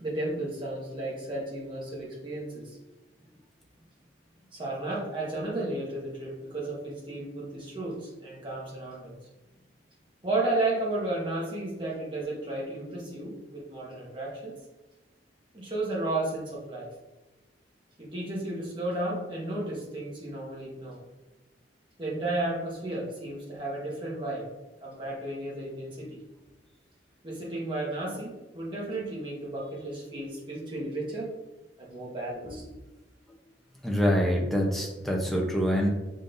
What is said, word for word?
The temple sounds like such immersive experiences. Sarnath adds another layer to the trip because of its deep Buddhist roots and calm surroundings. What I like about Varanasi is that it doesn't try to impress you with modern attractions. It shows a raw sense of life. It teaches you to slow down and notice things you normally ignore. The entire atmosphere seems to have a different vibe compared to any other Indian city. Visiting Varanasi would definitely make the bucket list feel spiritually richer and more balanced. Right, that's that's so true. And